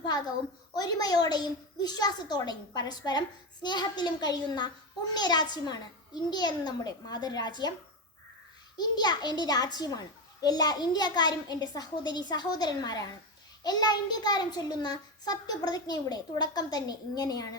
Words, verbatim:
ഭാഗവും ഒരുമയോടെയും വിശ്വാസത്തോടെയും പരസ്പരം സ്നേഹത്തിലും കഴിയുന്ന പുണ്യരാജ്യമാണ് ഇന്ത്യ എന്ന നമ്മുടെ മാതൃരാജ്യം. ഇന്ത്യ എൻ്റെ രാജ്യമാണ്. എല്ലാ ഇന്ത്യക്കാരും എൻ്റെ സഹോദരി സഹോദരന്മാരാണ്. എല്ലാ ഇന്ത്യക്കാരും ചൊല്ലുന്ന സത്യപ്രതിജ്ഞയുടെ തുടക്കം തന്നെ ഇങ്ങനെയാണ്: